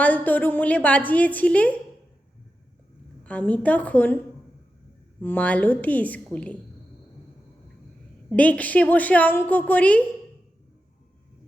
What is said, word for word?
কাল তরুমূলে বাজিয়েছিলে, আমি তখন মালতী স্কুলে। ডেস্কে বসে অঙ্ক করি,